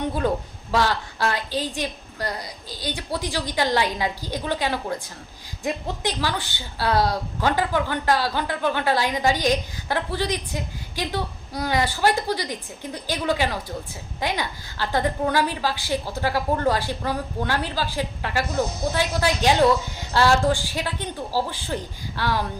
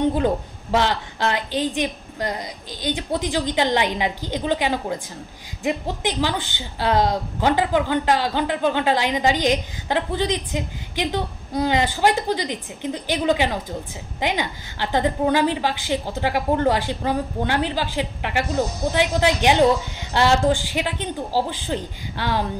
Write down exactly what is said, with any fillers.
গুলো বা এই যে এই যে প্রতিযোগিতার লাইন আর কি, এগুলো কেন করেছেন? যে প্রত্যেক মানুষ ঘন্টার পর ঘন্টা ঘন্টার পর ঘন্টা লাইনে দাঁড়িয়ে তারা পুজো দিচ্ছে, কিন্তু সবাই তো পুজো দিচ্ছে, কিন্তু এগুলো কেন চলছে, তাই না? আর তাদের প্রণামীর বাক্সে কত টাকা পড়লো, আর সেই প্রণামীর বাক্সের টাকাগুলো কোথায় কোথায় গেল, তো সেটা কিন্তু অবশ্যই